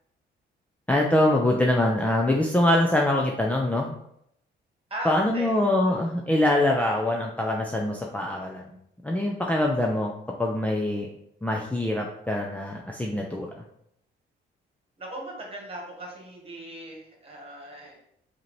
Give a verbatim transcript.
Ah, ito mabuti naman, ah, may gusto nga lang sana akong itanong 'no? Ah, Paano mo okey. ilalarawan ang karanasan mo sa paaralan? Ano yung pakiramdam mo kapag may mahirap ka na asignatura? Naku, matagal na ako kasing hindi, ah